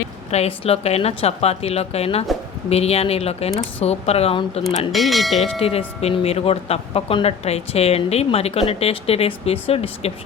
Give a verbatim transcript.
రైస్లోకైనా చపాతీలోకైనా బిర్యానీలోకైనా సూపర్గా ఉంటుందండి. ఈ టేస్టీ రెసిపీని మీరు కూడా తప్పకుండా ట్రై చేయండి. మరికొన్ని టేస్టీ రెసిపీస్ డిస్క్రిప్షన్